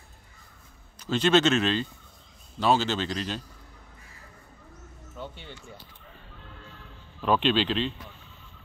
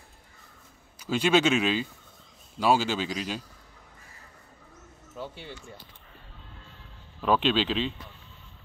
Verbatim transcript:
इंची बेकरी रही नाव कितने बेकरी जाए रॉकी बेकरी रॉकी बेकरी